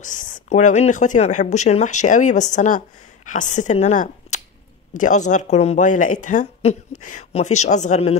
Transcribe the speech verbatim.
ولو ان اخواتي ما بيحبوش المحشي قوي، بس انا حسيت ان انا دي اصغر كرنبايه لقيتها ومفيش اصغر من